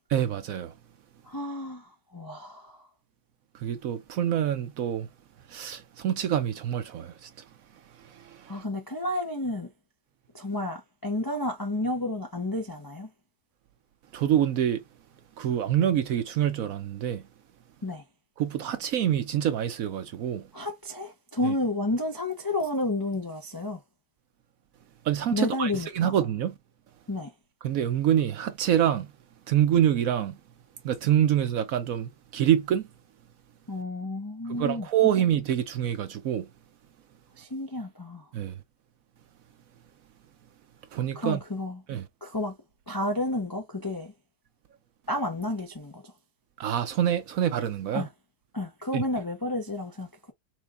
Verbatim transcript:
예, 맞아요. 와. 그게 또 풀면 또 성취감이 정말 좋아요, 진짜. 아, 근데 클라이밍은 정말 엔간한 악력으로는 안 되지 않아요? 저도 근데 그 악력이 되게 중요할 줄 알았는데 네. 그것보다 하체 힘이 진짜 많이 쓰여가지고 하체? 네. 저는 완전 상체로 하는 운동인 줄 알았어요. 아니 상체도 많이 쓰긴 매달리니까. 하거든요. 네. 근데 은근히 하체랑 등 근육이랑 그러니까 등 중에서 약간 좀 기립근 그거랑 어, 코어 힘이 되게 중요해가지고 신기하다. 예, 그럼 보니까 그거, 예. 그거 막 바르는 거? 그게 땀 안 나게 해주는 거죠? 아 손에 손에 바르는 응, 거요? 응. 그거 예. 맨날 왜 바르지라고 생각했거든.